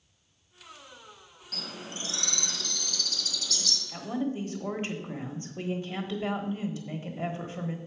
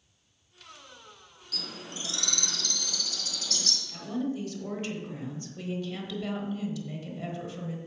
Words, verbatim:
At one of these orchard grounds we encamped about noon to make an effort for Madeira.